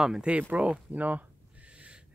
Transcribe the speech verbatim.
Comment, hey bro, you know,